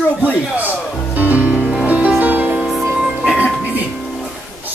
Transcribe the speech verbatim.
Please.